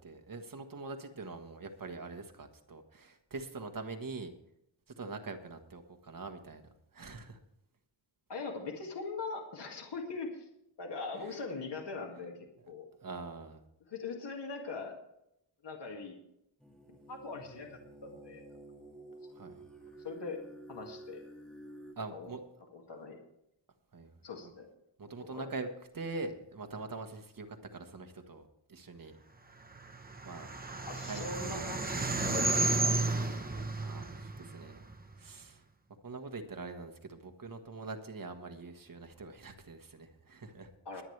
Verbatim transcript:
て、えその友達っていうのはもうやっぱりあれですか、ちょっとテストのためにちょっと仲良くなっておこうかなみたいな。あ、いや、なんか別にそんな、そういう、なんか僕そういうの苦手なんで結構。あふ普通になんか、仲良い、仲悪い人いなかったんで、なんかあ、はい。それで話して、あ、もも、お互い、はい。そうですね。もともと仲良くて、まあ、たまたま成績良かったからその人と一緒に、まあ、あ、そんな感じああ、いいですね。まあ、こんなこと言ったらあれなんですけど、僕の友達にはあんまり優秀な人がいなくてですね。あら。